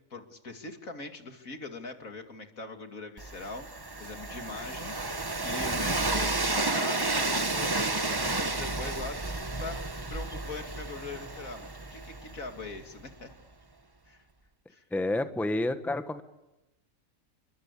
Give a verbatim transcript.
especificamente do fígado, né, para ver como é que estava a gordura visceral, exame de imagem, e depois lá está preocupante com a gordura visceral. Que, que, que diabo é isso, né? É, pô, aí o cara come...